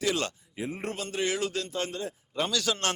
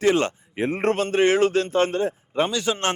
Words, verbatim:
ಶಕ್ತಿ ಇಲ್ಲ. ಎಲ್ಲರೂ ಬಂದರೆ ಹೇಳುವುದೆಂತ ಅಂದರೆ ರಮೇಶನ್ನ